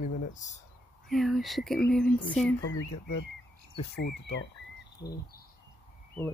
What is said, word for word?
twenty minutes. Yeah, we should get moving we soon. We should probably get there before the dot. Yeah.